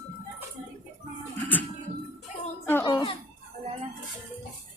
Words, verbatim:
Oo.